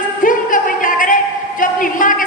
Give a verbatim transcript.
घूम कर कोई क्या करे जो अपनी माँ के